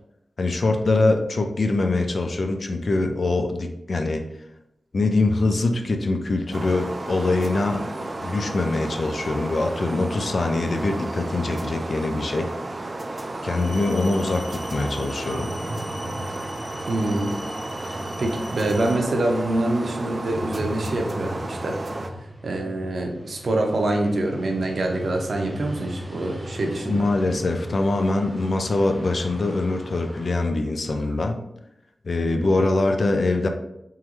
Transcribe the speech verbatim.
Hani shortlara çok girmemeye çalışıyorum çünkü o dik- yani ne diyeyim hızlı tüketim kültürü olayına düşmemeye çalışıyorum. Böyle atıyorum otuz saniyede bir dikkatini çekecek yeni bir şey. Kendimi ona uzak tutmaya çalışıyorum. Hmm. Peki e, ben mesela bunların dışında bir de üzerine şey yapıyorum işte e, spora falan gidiyorum elimden geldiği kadar. Sen yapıyor musun hiç bu şey dışında? Maalesef tamamen masa başında ömür törpüleyen bir insanım ben. Ee, bu aralarda evde